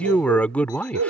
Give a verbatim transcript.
You were a good wife.